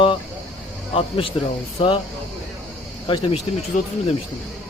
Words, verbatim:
altmış lira olsa kaç demiştim? üç yüz otuz mu demiştim?